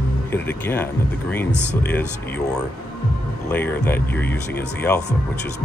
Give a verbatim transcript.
hit it again, the green is your layer that you're using as the alpha, which is